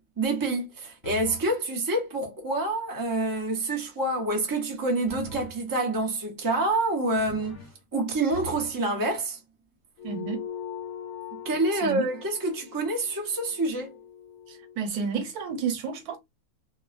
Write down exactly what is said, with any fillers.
Des pays. Et est-ce que tu sais pourquoi euh, ce choix? Ou est-ce que tu connais d'autres capitales dans ce cas? Ou, euh, ou qui montrent aussi l'inverse? Mhm. Quel est, C'est une, euh, qu'est-ce que tu connais sur ce sujet? ben, c'est une excellente question, je pense.